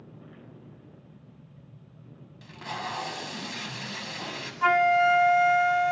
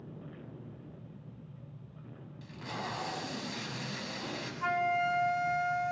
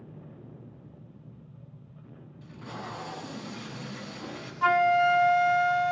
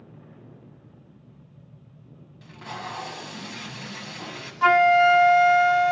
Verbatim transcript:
(no speech)